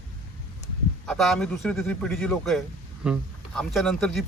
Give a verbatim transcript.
आता आम्ही दुसरी तिसरी पिढीची लोक आहे, आमच्या नंतर जी